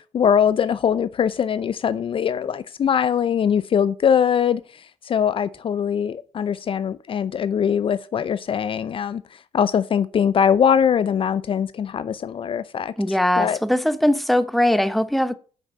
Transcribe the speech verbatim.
world and a whole new person, and you suddenly are like smiling and you feel good. So I totally understand and agree with what you're saying. Um, I also think being by water or the mountains can have a similar effect. Yes. But Well, this has been so great. I hope you have a